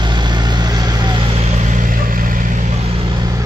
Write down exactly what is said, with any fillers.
(no speech)